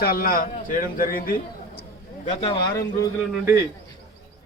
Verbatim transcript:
చాలన చేయడం జరిగింది. గత వారం రోజుల నుండి